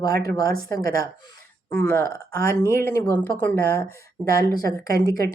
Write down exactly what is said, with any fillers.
Water వారుస్తాం కదా! హ్మ్. ఆ నీళ్ళని వంపకుండా దానిలో సగం కంది కట్టి